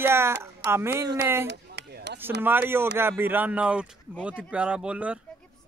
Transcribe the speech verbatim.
आमीन ने शनवारी हो गया अभी रन आउट। बहुत ही प्यारा बॉलर।